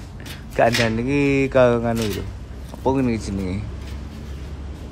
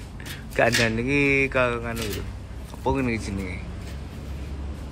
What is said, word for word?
Keadaan ini ke nganu itu. Apa ngene jenenge?